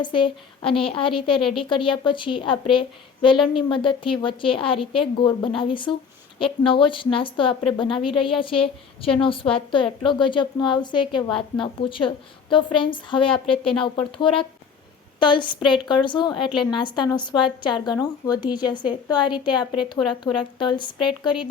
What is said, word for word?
જશે અને આ રીતે રેડી કર્યા પછી આપણે વેલણની મદદથી વચ્ચે આ રીતે ગોળ બનાવીશું. એક નવો જ નાસ્તો આપણે બનાવી રહ્યા છીએ જેનો સ્વાદ તો એટલો ગજબનો આવશે કે વાત ન પૂછો. તો ફ્રેન્ડ્સ, હવે આપણે તેના ઉપર થોડાક તલ સ્પ્રેડ કરશું એટલે નાસ્તાનો સ્વાદ ચાર ગણો વધી જશે. તો આ રીતે આપણે થોડાક થોડાક તલ સ્પ્રેડ કરી